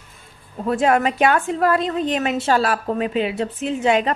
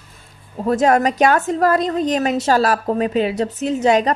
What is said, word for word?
हो जाए। और मैं क्या सिलवा रही हूँ ये मैं इंशाल्लाह आपको मैं फिर जब सिल जाएगा